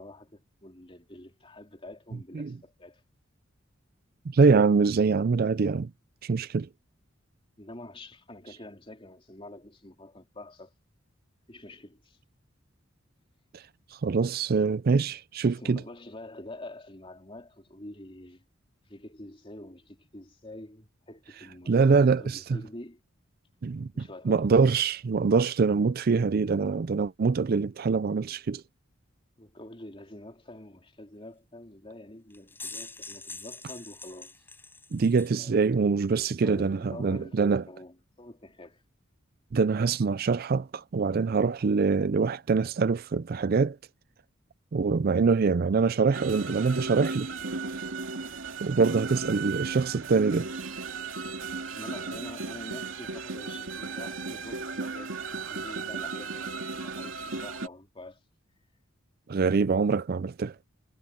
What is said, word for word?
واحدة وال- بالاتحاد بتاعتهم بالأسئلة بتاعتهم. لا يا عم، ازاي يا عم؟ ده عادي يا عم، مش مشكلة. إنما على الشرح أنا كده كده مذاكر، أنا هسمع لك بس المقاطعة بحسب، مفيش مشكلة. خلاص آه، ماشي، شوف بس ما كده. تقدرش بقى تدقق في المعلومات وتقول لي دي جت ازاي ومش دي جت ازاي. حتة لا لا المناسبات لا است والنسيج دي مش ما وقتها. اقدرش ما اقدرش، ده انا اموت فيها دي، ده انا ده انا اموت قبل الامتحان لو ما عملتش كده. وتقول لي لازم أفهم ومش لازم أفهم، لا يا نجم أنت دلوقتي إحنا بنبطل وخلاص. دي جت ازاي؟ ومش بس كده، ده انا ه- اه ده ده صوتك انا أهو، صوتك يخاف. ده انا هسمع شرحك وبعدين هروح ل- لواحد تاني اساله في في حاجات، ومع انه هي مع ان انا شارح وانت ما انت شارح لي، وبرضه هتسال الشخص التاني ده. إنما عشان أنا أنا نفسي باخد عشرين ساعة في الكورس شغال، عندي بقى الأحياء المادية بتاع نص ساعة أو ربع. غريب، عمرك ما عملتها.